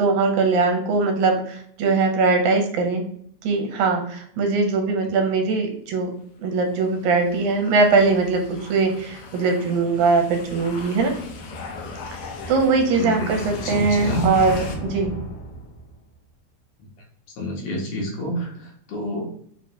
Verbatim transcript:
और कल्याण को मतलब जो है प्रायोरिटाइज़ करें कि हाँ, मुझे जो भी मतलब मेरी जो मतलब जो भी प्रायोरिटी है मैं पहले मतलब उसे मतलब चुनूँगा या फिर चुनूँगी, है ना? तो वही चीज़ें आप कर सकते हैं और जी। समझ गया इस चीज़ को। तो